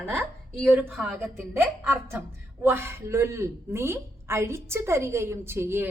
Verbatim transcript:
ആണ് ഈ ഒരു ഭാഗത്തിന്റെ അർത്ഥം. വഹ്ലുൽ, നീ അഴിച്ചു തരികയും ചെയ്യേ